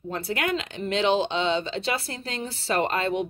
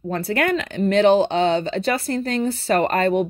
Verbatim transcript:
once again, middle of adjusting things, so I will